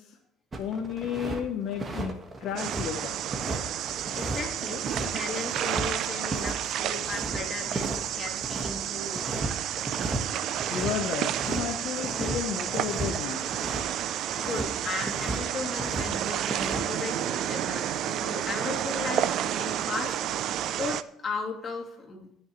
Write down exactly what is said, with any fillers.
only make me crash later. Exactly. Balance emotion enough sleep are better than caffeine boost. You are right. I'm actually feeling motivated now. Good. I am happy to know that we can motivate together. So I would say like breakfast, put out of